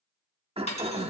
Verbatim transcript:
(no speech)